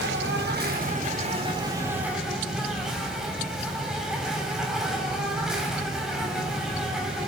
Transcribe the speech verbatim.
(no speech)